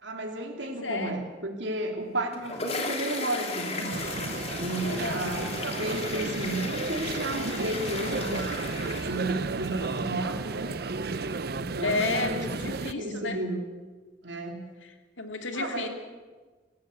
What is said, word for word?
Ah, mas eu entendo como Sério? é, porque o pai hoje também não mora aqui, né? E ah, talvez eles nem enxergam direito É muito difícil, né? esse, é, É muito esse difícil.